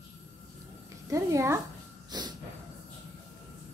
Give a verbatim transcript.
किधर गया?